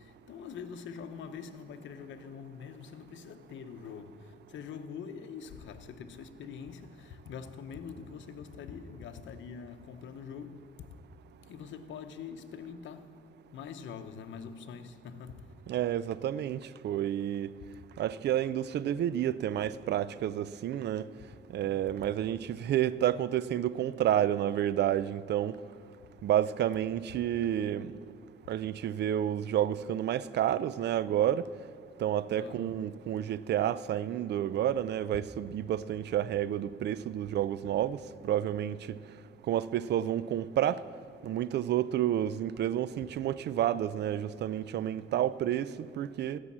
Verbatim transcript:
Então, às vezes você joga uma vez, você não vai querer jogar de novo mesmo, você não precisa ter o jogo. Você jogou e é isso, cara. Você teve sua experiência, gastou menos do que você gostaria, gastaria comprando o jogo, e você pode experimentar mais jogos, né? Mais opções. É, exatamente, pô. E acho que a indústria deveria ter mais práticas assim, né? É, mas a gente vê tá acontecendo o contrário, na verdade. Então, basicamente, a gente vê os jogos ficando mais caros, né, agora. Então, até com, com o G T A saindo agora, né, vai subir bastante a régua do preço dos jogos novos. Provavelmente, como as pessoas vão comprar, muitas outras empresas vão se sentir motivadas, né, justamente a aumentar o preço, porque